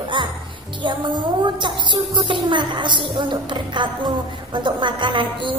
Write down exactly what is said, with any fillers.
berdoa, dia mengucap syukur terima kasih untuk berkat-Mu, untuk makanan ini.